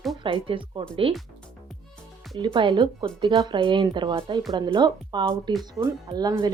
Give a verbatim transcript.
Fry చేసుకోండి. ఉల్లిపాయలు కొద్దిగా ఫ్రై అయిన తర్వాత ఇప్పుడు అందులో పావు టీ స్పూన్ అల్లం వెల్లుల్లి